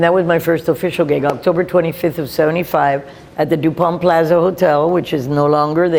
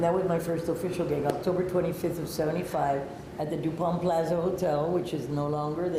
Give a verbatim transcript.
That was my first official gig, October twenty-fifth of seventy-five, at the DuPont Plaza Hotel, which is no longer there.